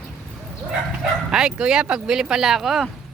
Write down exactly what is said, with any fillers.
Ay, kuya, pagbili pala ako.